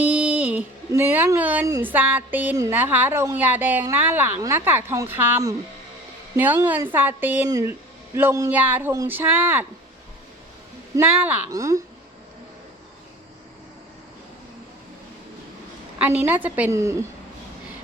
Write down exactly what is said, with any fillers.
มีเนื้อเงินซาตินนะคะลงยาแดงหน้าหลังหน้ากากทองคำเนื้อเงินซาตินลงยาธงชาติหน้าหลังอันนี้น่าจะเป็น